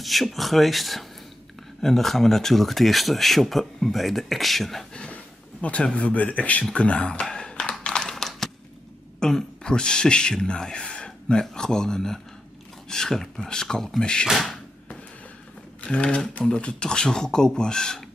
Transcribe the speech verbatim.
shoppen geweest. En dan gaan we natuurlijk het eerste shoppen bij de Action. Wat hebben we bij de Action kunnen halen? Een precision knife. Nou ja, gewoon een uh, scherpe scalpmesje. En omdat het toch zo goedkoop was,